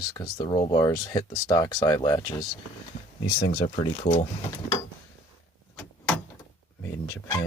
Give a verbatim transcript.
because the roll bars hit the stock side latches. These things are pretty cool. Made in Japan.